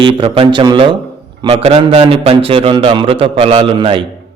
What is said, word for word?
ఈ ప్రపంచంలో మకరందాన్ని పంచే రెండు అమృత ఫలాలున్నాయి.